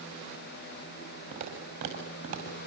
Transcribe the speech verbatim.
(no speech)